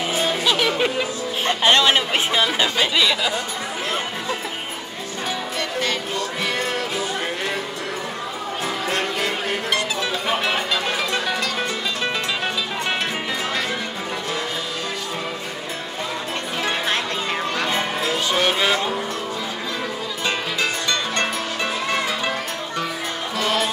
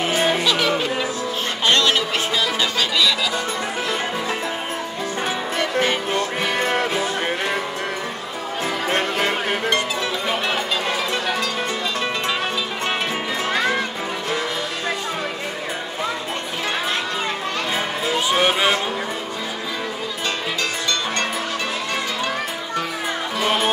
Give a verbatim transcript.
I don't want to be on the video.